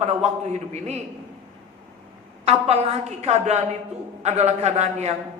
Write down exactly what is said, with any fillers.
pada waktu hidup ini, apalagi keadaan itu adalah keadaan yang